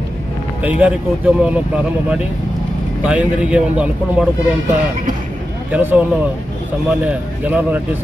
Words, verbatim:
ಕೈಗಾರಿಕೋದ್ಯಮವನ್ನು ಪ್ರಾರಂಭ ಮಾಡಿ ತಾಯಂದಿರಿಗೆ ಒಂದು ಅನುಕೂಲ ಮಾಡಿಕೊಡುವಂಥ ಕೆಲಸವನ್ನು ಸನ್ಮಾನ್ಯ ಜನಾರ್ದನ ರೆಡ್ಡಿ